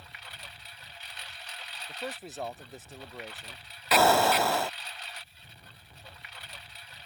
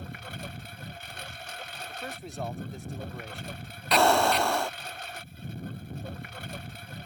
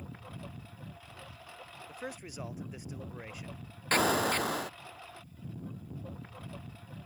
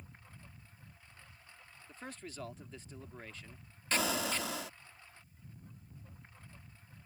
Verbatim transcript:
The first result of this deliberation